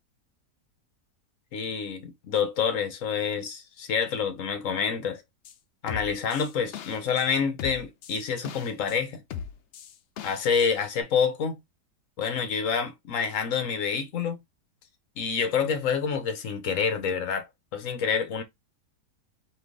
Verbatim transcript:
Sí, doctor, eso es cierto lo que tú me comentas. Analizando, pues no solamente hice eso con mi pareja. Hace, hace poco, bueno, yo iba manejando en mi vehículo y yo creo que fue como que sin querer, de verdad. Fue sin querer.